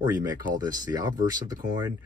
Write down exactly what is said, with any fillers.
or you may call this the obverse of the coin,